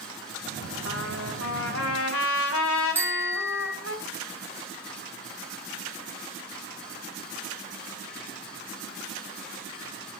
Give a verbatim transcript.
(no speech)